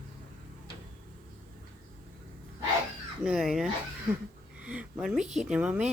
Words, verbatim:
เหนื่อยนะมันไม่คิดเนี่ยว่าแม่